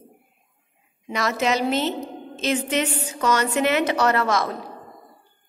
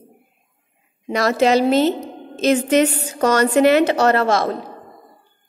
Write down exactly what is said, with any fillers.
Now tell me, is this consonant or a vowel?